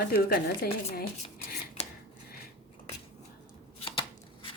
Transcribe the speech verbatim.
มาดูก่อนว่าจะยังไง